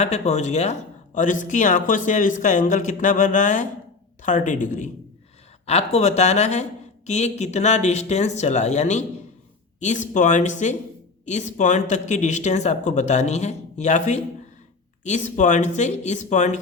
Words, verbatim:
यहाँ पे पहुँच गया और इसकी आंखों से अब इसका एंगल कितना बन रहा है, थर्टी डिग्री। आपको बताना है कि ये कितना डिस्टेंस चला, यानी इस पॉइंट से इस पॉइंट तक की डिस्टेंस आपको बतानी है, या फिर इस पॉइंट से इस पॉइंट